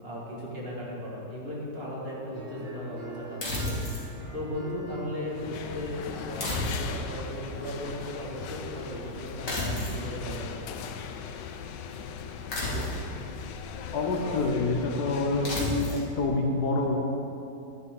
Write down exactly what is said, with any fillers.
আ কিছু কেনাকাটা করা। এগুলা কিন্তু আলাদা একটা উত্তেজনা বা মজা কাজ করে। তো বন্ধু তাহলে ভবিষ্যতে অবশ্যই এটা তো একটা অভিজ্ঞ বড়